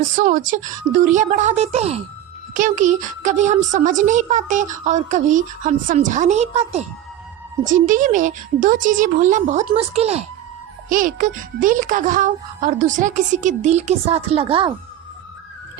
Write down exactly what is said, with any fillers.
सोच दूरियां बढ़ा देते हैं, क्योंकि कभी हम समझ नहीं पाते और कभी हम समझा नहीं पाते। जिंदगी में दो चीजें भूलना बहुत मुश्किल है, एक दिल का घाव और दूसरा किसी के दिल के साथ लगाव।